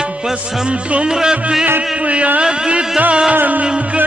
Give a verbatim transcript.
बस हम तुमरे पे प्यार दी दानिम